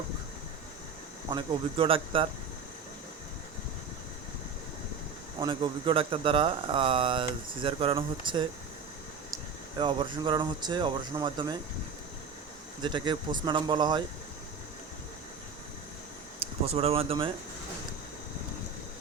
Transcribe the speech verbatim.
অনেক অভিজ্ঞ ডাক্তার অনেক অভিজ্ঞ ডাক্তার দ্বারা সিজার করানো হচ্ছে, অপারেশন করানো হচ্ছে, অপারেশনের মাধ্যমে যেটাকে পোস্টমর্টম বলা হয়। পোস্টমর্টমের মাধ্যমে